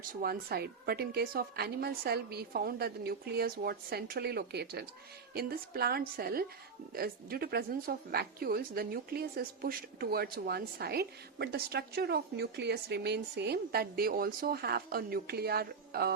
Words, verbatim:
one side, but in case of animal cell we found that the nucleus was centrally located. In this plant cell, uh, due to presence of vacuoles, the nucleus is pushed towards one side, but the structure of nucleus remains same, that they also have a nuclear uh,